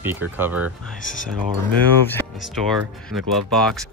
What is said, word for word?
speaker cover. Nice, this is all removed. This door in the glove box.